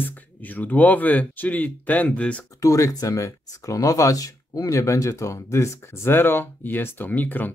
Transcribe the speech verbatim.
dysk źródłowy, czyli ten dysk, który chcemy sklonować. U mnie będzie to dysk zero i jest to Micron